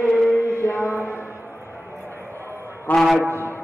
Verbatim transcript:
आज